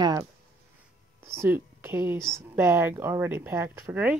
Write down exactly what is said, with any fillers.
have suitcase bag already packed for Grace.